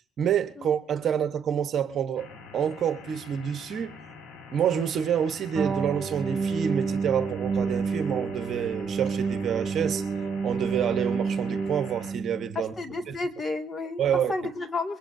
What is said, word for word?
Mais quand Internet a commencé à prendre encore plus le dessus, moi, je me souviens aussi des- de, la notion des films, et cetera. Pour regarder un film, on devait chercher des V H S, on devait aller au marchand du coin voir s'il y avait de la Acheter des nouveauté. C D, oui, Ouais, à ouais. cinq dirhams.